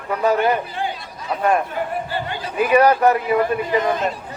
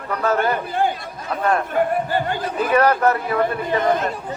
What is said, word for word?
சொன்னாரு. அண்ணா நீங்க தான் சார் இங்க வந்து நிக்கணும்னு.